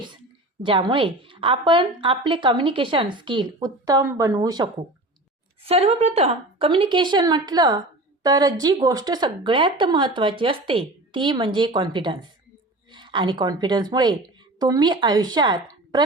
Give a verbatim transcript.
ज्यामुळे आपण आपले कम्युनिकेशन स्किल उत्तम बनवू शकू। सर्वप्रथम कम्युनिकेशन म्हटलं तर जी गोष्ट सगळ्यात महत्त्वाची असते ती म्हणजे कॉन्फिडन्स। आणि कॉन्फिडन्समुळे तुम्ही आयुष्यात